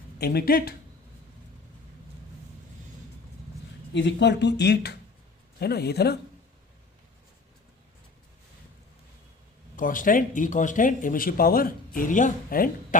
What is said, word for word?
emitted is equal to eat, है ना, ये था ना constant, E constant, emissive power, area and